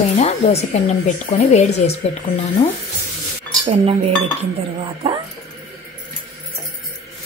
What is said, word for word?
పైన దోశ పెన్నం పెట్టుకొని వేడి చేసి పెట్టుకున్నాను. పెన్నం వేడెక్కిన తర్వాత